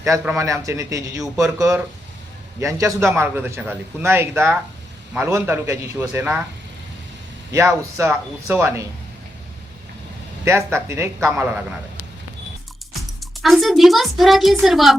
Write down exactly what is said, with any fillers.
त्याचप्रमाणे आमचे नेते जी जी उपरकर यांच्यासुद्धा मार्गदर्शनाखाली पुन्हा एकदा मालवण तालुक्याची शिवसेना या उत्सव उत्सवाने त्याच ताकदीने कामाला लागणार आहे. आमचे दिवसभरातले सर्व